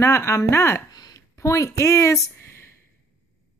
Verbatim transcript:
Not, I'm not. Point is,